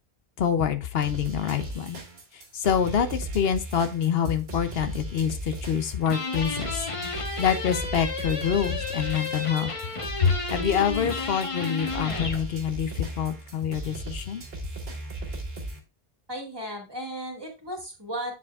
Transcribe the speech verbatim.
toward finding the right one. So that experience taught me how important it is to choose workplaces that respect your growth and mental health. Have you ever felt relief after making a difficult career decision? I have, and it was what